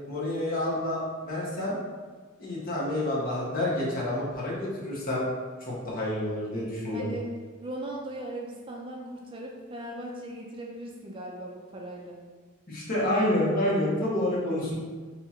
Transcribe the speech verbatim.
Mourinho'yu alma dersem iyi tamam eyvallah der geçer ama para götürürsen çok daha iyi olur diye düşünüyorum. Hani Ronaldo'yu Arabistan'dan kurtarıp Fenerbahçe'ye getirebilirsin galiba bu parayla. İşte aynen aynen tam olarak onu